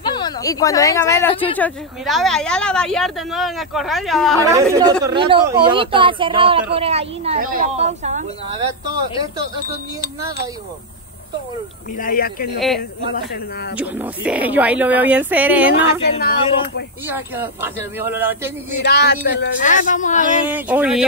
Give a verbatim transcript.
Vámonos. Y cuando vengan a ver los chuchos. Mira, ve, allá la va a hallar de nuevo en el corral. Ya va. Y los ojitos ha cerrado la pobre gallina de la pausa, ¿va? Bueno, a ver, todo, esto, esto ni es nada, hijo. Mira, ya que no, eh, no va a hacer nada. Yo no sé, yo ahí lo veo bien sereno. No va a hacer nada, vos, pues. Y ya que fácil, mi hijo lo la tiene. Mira, ah, vamos a ver. Oye.